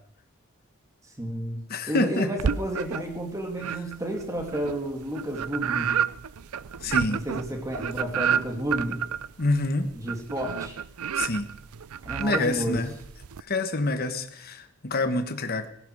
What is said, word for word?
Sim. Ele, ele vai se aposentar aí com pelo menos uns três troféus Lucas Rubin. Sim. Não sei se você conhece o troféu Lucas Rubin. Uhum. De esporte. Sim. É merece, né? Merece, ele merece. Um cara muito craque.